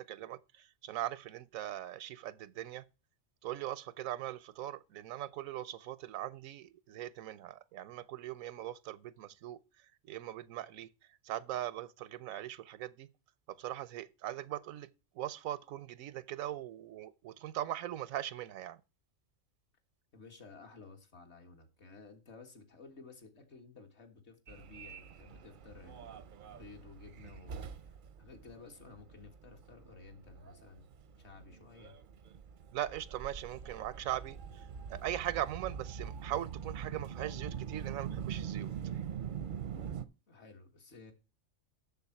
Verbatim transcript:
اكلمك عشان اعرف ان انت شيف قد الدنيا، تقول لي وصفه كده اعملها للفطار، لان انا كل الوصفات اللي عندي زهقت منها. يعني انا كل يوم يا اما بفطر بيض مسلوق يا اما بيض مقلي، ساعات بقى بفطر جبنه قريش والحاجات دي. فبصراحه زهقت، عايزك بقى تقول لي وصفه تكون جديده كده و... وتكون طعمها حلو وما ازهقش منها يعني. يا باشا احلى وصفة على عيونك. آه، انت بس بتقول لي بس الاكل اللي انت بتحب تفطر بيه، يعني بتحب تفطر Mo approvato. بيض وجبنة وحاجات كده بس، ولا ممكن نفطر افطار اورينتال مثلا شعبي شوية؟ لا قشطه ماشي، ممكن معاك شعبي، اي حاجه عموما، بس حاول تكون حاجه ما فيهاش زيوت كتير لان انا ما بحبش الزيوت. حلو بس